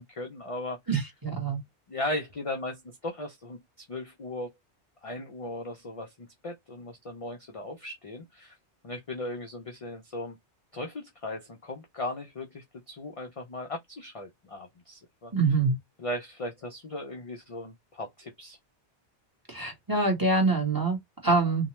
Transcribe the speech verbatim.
können, aber Ja. ja, ich gehe dann meistens doch erst um zwölf Uhr, ein Uhr oder so was ins Bett und muss dann morgens wieder aufstehen. Und ich bin da irgendwie so 'n bisschen in so 'nem Teufelskreis und komme gar nicht wirklich dazu, einfach mal abzuschalten abends. Mhm. Vielleicht vielleicht hast du da irgendwie so 'n paar Tipps. Ja, gerne, ne? Ähm